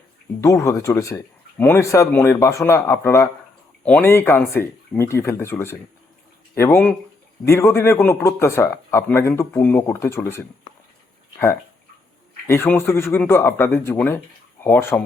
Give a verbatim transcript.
দূর হতে চলেছে। মনের স্বাদ, মনের বাসনা আপনারা অনেকাংশে মিটিয়ে ফেলতে চলেছেন এবং দীর্ঘদিনের কোনো প্রত্যাশা আপনারা কিন্তু পূর্ণ করতে চলেছেন। হ্যাঁ, এই সমস্ত কিছু কিন্তু আপনাদের জীবনে হওয়ার সম্ভাবনা